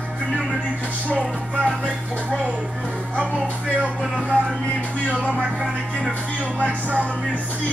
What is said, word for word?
Community control and violate parole. I won't fail when a lot of men will. I'm iconic in the field like Solomon Sea.